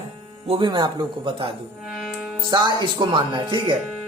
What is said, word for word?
वो भी मैं आप लोग को बता दूं। सा इसको मानना है, ठीक है।